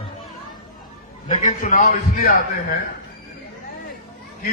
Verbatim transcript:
लेकिन चुनाव इसलिए आते हैं